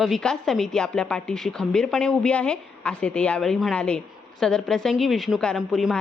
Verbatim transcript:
व विकास समिती आपल्या पाठीशी खंबीरपणे उभी आहे, असे ते यावेळी म्हणाले. सदर प्रसंगी विष्णू कारंपुरी